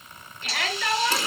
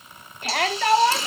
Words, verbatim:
ten dollars?